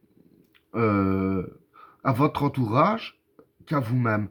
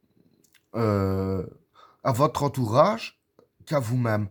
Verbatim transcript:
Heu, à votre entourage qu'à vous-même.